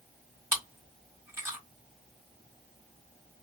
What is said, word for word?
(no speech)